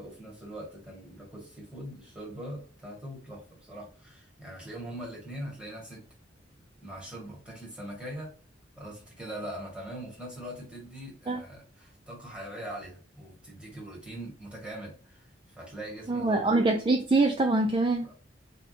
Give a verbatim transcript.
وفي نفس الوقت كان تاكوز سي فود، الشوربه بتاعته تحفه بصراحه. يعني هتلاقيهم هما الاثنين، هتلاقي نفسك مع الشوربه بتاكلي السمكيه خلاص انت كده لا انا تمام، وفي نفس الوقت بتدي آه، طاقه حيويه عليها وبتديكي بروتين متكامل، فهتلاقي جسمك. هو اوميجا ثلاثة كتير طبعا كمان.